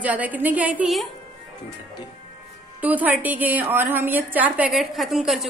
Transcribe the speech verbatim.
ज्यादा कितने की आई थी ये? टू थर्टी टू थर्टी के, और हम ये चार पैकेट खत्म कर चुके